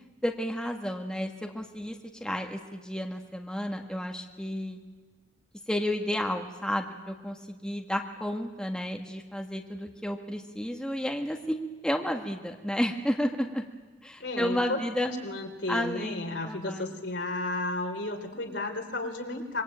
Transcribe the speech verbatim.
Você tem razão, né, se eu conseguisse tirar esse dia na semana, eu acho que que seria o ideal, sabe, pra eu conseguir dar conta, né, de fazer tudo o que eu preciso e ainda assim ter uma vida, né. É Ter uma vida importante manter, além do né, a vida trabalho. social e outra, cuidar da saúde mental.